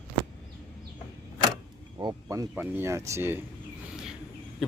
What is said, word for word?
Open பண்ணியாச்சு.